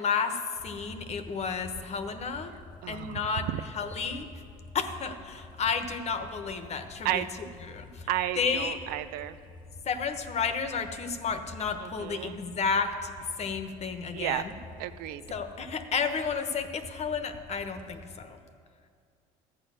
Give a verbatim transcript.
Last scene, it was Helena oh. and not Helly. I do not believe that tribute to her. I they, don't either. Severance writers are too smart to not pull mm-hmm. the exact same thing again. Yeah, agreed. So everyone is saying it's Helena. I don't think so.